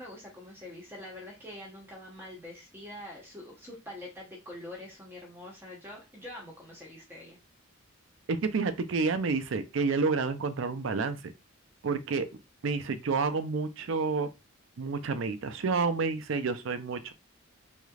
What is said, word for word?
me gusta cómo se viste, la verdad es que ella nunca va mal vestida, su- sus paletas de colores son hermosas, yo, yo amo cómo se viste ella. Es que fíjate que ella me dice que ella ha logrado encontrar un balance, porque me dice, yo hago mucho, mucha meditación, me dice, yo soy mucho